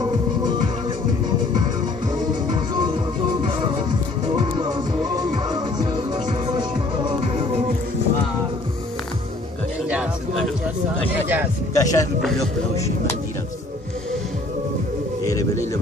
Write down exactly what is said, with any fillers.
Kaşar biliyor bu şey ben değilim. Yere böyle